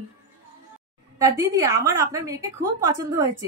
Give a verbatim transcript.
তা দিদি, আমার আপনার মেয়েকে খুব পছন্দ হয়েছে।